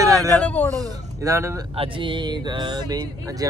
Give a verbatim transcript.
ഇതാണ് അജി മെയിൻ അജി